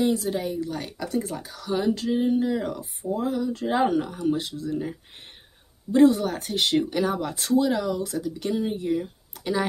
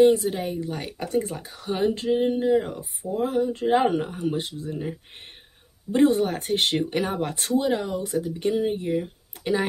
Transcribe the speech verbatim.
things today, like I think it's like one hundred in there or four hundred. I don't know how much was in there, but it was a lot of tissue. And I bought two of those at the beginning of the year, and I